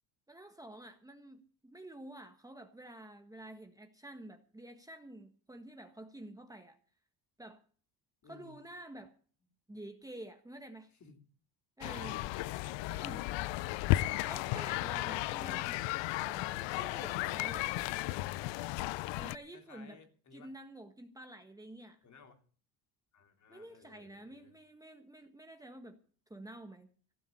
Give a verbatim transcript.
มันทั้งสองอ่ะมันไม่รู้อ่ะเขาแบบเวลาเวลาเห็นแอคชั่นแบบรีแอคชั่นคนที่แบบเขากินเข้าไปอ่ะแบบอืเขาดูหน้ามแบบเหยเกอ่ะคุณเข้าใจไหมเออแต่ว่าเหมือนไปคญี่ปุ่นล้ายแบบกินๆอันนี้ปะนางโงกินปลาไหลอะไรเงี้ย หัวหน้าวะอ่าไม่แน่ใจเออเออนะไม่เออไม่ไม่ไม่ไม่ไม่แน่ใจว่าแบบถั่วเน่าไหม